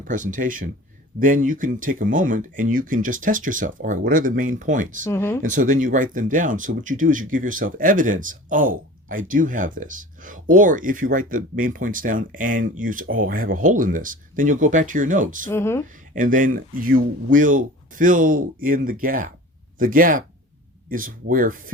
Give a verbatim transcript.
presentation, then you can take a moment and you can just test yourself. All right, what are the main points? Mm-hmm. And so then you write them down. So what you do is you give yourself evidence. Oh, I do have this. Or if you write the main points down and you say, oh, I have a hole in this, then you'll go back to your notes. Mm-hmm. And then you will fill in the gap. The gap is where